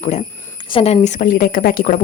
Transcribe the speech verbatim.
കൂടെ സെൻറ് ആൻമീസ് പള്ളിയുടെയൊക്കെ ബാക്കിൽ കൂടെ